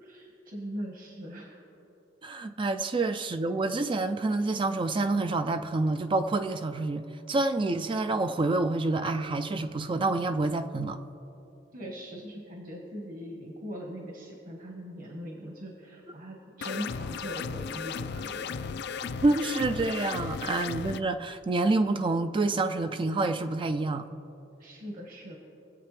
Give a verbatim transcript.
真的是。哎，确实，我之前喷的那些香水，我现在都很少再喷了，就包括那个小雏菊。虽然你现在让我回味，我会觉得，哎，还确实不错，但我应该不会再喷了。确实就是感觉自己已经过了那个喜欢它的年龄了，就把它珍藏作为回忆吧。是这样，哎，就是年龄不同，对香水的品号也是不太一样。是的，是的。